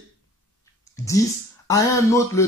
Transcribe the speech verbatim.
dix, à un autre le